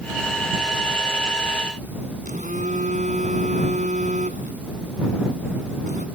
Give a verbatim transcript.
(no speech)